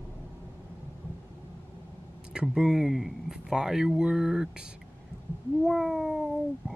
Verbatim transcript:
Kaboom! Fireworks! Wow!